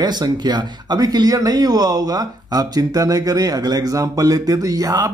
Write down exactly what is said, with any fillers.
संख्या। अभी क्लियर नहीं हुआ होगा, आप चिंता नहीं करें, अगला एग्जांपल लेते हैं। तो यहाँ